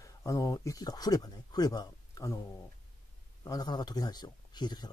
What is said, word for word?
あの雪が降ればね、降れば、あのなかなか溶けないですよ。冷えてきたから。